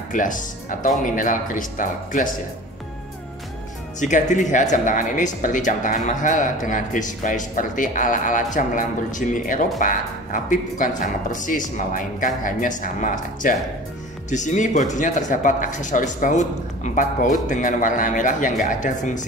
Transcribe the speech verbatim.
gelas atau mineral kristal gelas ya. Jika dilihat, jam tangan ini seperti jam tangan mahal dengan display seperti ala-ala jam Lamborghini Eropa, tapi bukan sama persis, melainkan hanya sama saja. Di sini bodinya terdapat aksesoris baut, empat baut dengan warna merah yang nggak ada fungsi